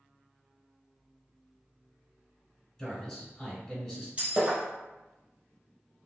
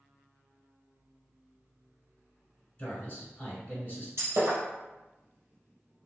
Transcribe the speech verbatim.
Jarvis, hi, can you sus-